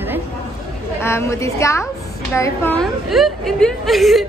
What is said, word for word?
Um, with these gals, very fun. India.